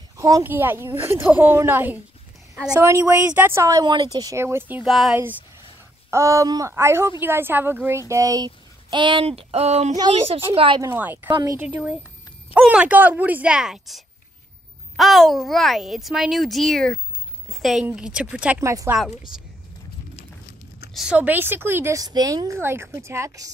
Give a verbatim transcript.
honking at you the whole night. Like so anyways, that's all I wanted to share with you guys. Um, I hope you guys have a great day. And um, no, please subscribe and, and like. Want me to do it? Oh my god, what is that? Oh, right. It's my new deer thing to protect my flowers. So basically this thing like protects